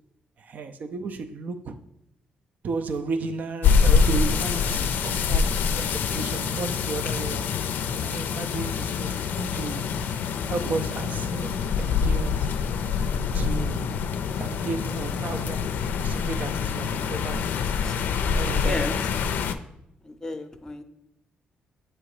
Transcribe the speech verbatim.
Eh, so people should look towards the original, uh, the originality of that education, not the other way around. I think that way is going to help us as Nigerians to navigate on how we are able to say that is not the other way. And uh, Yeah, I get your point.